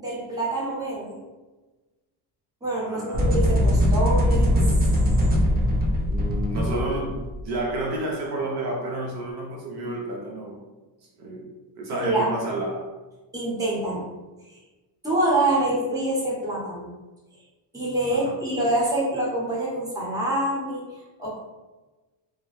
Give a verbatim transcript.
del plátano verde. Bueno, más de los dobles. Nosotros, ya creo que ya sé por dónde va, pero nosotros no consumimos el plátano. Eh, Sabe Mira, más salado. inténtalo. Tú agarras y fríes ese plátano y, le, Ajá. y lo, haces, lo acompañas con salami o